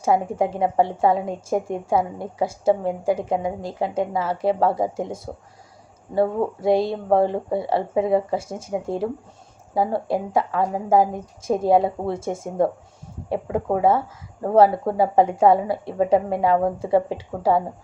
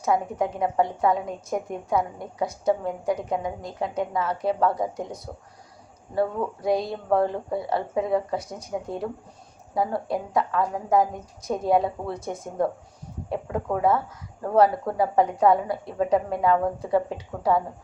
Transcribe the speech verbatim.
కష్టానికి తగిన ఫలితాలను ఇచ్చే తీర్చాను. నీ కష్టం ఎంతటికన్నది నీకంటే నాకే బాగా తెలుసు. నువ్వు రేయింబగలు అల్పరిగా కష్టించిన తీరు నన్ను ఎంత ఆనందాన్ని చర్యలకు గురి చేసిందో. ఎప్పుడు కూడా నువ్వు అనుకున్న ఫలితాలను ఇవ్వటమే నా వంతుగా పెట్టుకుంటాను.